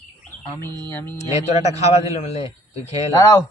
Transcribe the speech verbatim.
আমি আমি লে তোর একটা খাওয়া দিলাম লে তুই খেয়ে দাঁড়াও